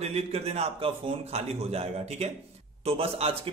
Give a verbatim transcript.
Delete कर देना, आपका फोन खाली हो जाएगा। ठीक है, तो बस आज के